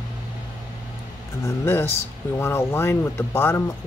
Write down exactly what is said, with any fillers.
And then this, we want to align with the bottom